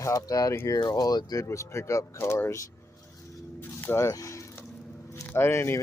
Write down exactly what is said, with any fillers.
Hopped out of here, all it did was pick up cars. So I, I didn't even